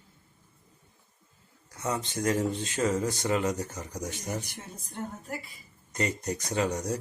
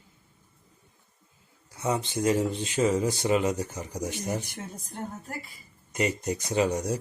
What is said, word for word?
Hamsilerimizi şöyle sıraladık arkadaşlar. Evet, şöyle sıraladık. Tek tek sıraladık.